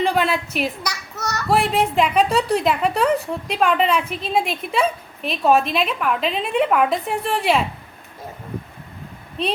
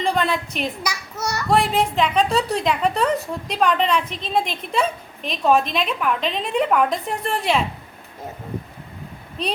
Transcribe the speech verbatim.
বানাচ্ছিস কই বেশ দেখা তো তুই দেখা তো সত্যি পাউডার আছে কিনা দেখি তো এই কদিন আগে পাউডার এনে দিলে পাউডার শেষ হয়ে যায়